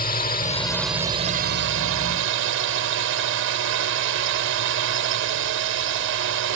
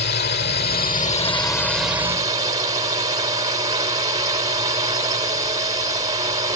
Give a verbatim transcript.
(no speech)